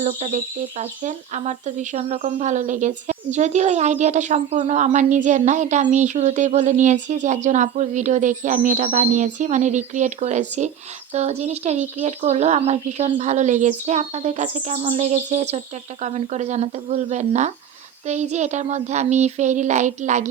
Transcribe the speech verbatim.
লোকটা দেখতেই পাচ্ছেন, আমার তো ভীষণ রকম ভালো লেগেছে। যদিও এই আইডিয়াটা সম্পূর্ণ আমার নিজের না, এটা আমি শুরুতেই বলে নিয়েছি যে একজন আপুর ভিডিও দেখে আমি এটা বানিয়েছি, মানে রিক্রিয়েট করেছি। তো জিনিসটা রিক্রিয়েট করলেও আমার ভীষণ ভালো লেগেছে। আপনাদের কাছে কেমন লেগেছে ছোট্ট একটা কমেন্ট করে জানাতে ভুলবেন না। তো এই যে এটার মধ্যে আমি ফেরি লাইট লাগিয়ে